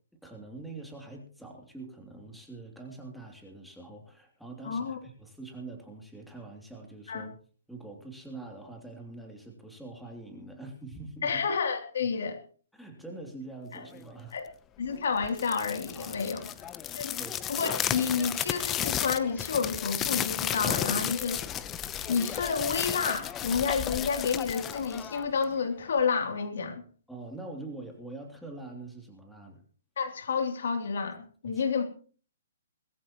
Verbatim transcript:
可能那个时候还早，就可能是刚上大学的时候，然后当时还被哦，我四川的同学开玩笑，就是说啊，如果不吃辣的话，在他们那里是不受欢迎的。对的，真的是这样子是吧？只是开玩笑而已，我没有。不过你去四川，你吃我的重庆，你知道的吗？就是你吃的微辣，人家人家给你的是你心目当中的特辣，我跟你讲，哦，那我如果要我要特辣，那是什么辣呢？那超级超级辣，你就跟